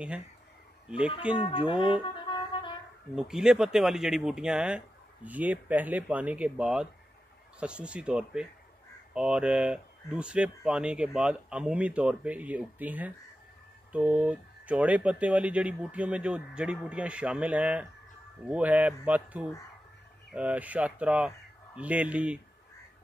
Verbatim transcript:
हैं, लेकिन जो नुकीले पत्ते वाली जड़ी बूटियां हैं ये पहले पानी के बाद खसूसी तौर पे और दूसरे पानी के बाद अमूमी तौर पे ये उगती हैं। तो चौड़े पत्ते वाली जड़ी बूटियों में जो जड़ी बूटियां शामिल हैं वो है बाथू, शात्रा, लेली,